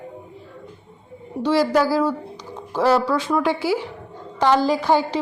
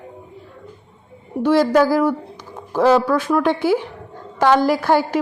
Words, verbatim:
দুয়ের দাগের প্রশ্নটা কি? তার লেখা একটি